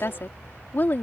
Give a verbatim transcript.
confess it willingly.